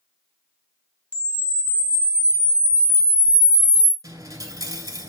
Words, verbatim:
(no speech)